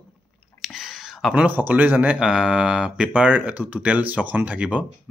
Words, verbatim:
আপোনালোক সকলোৱে জানে পেপাৰ টোটেল ছখন থাকিব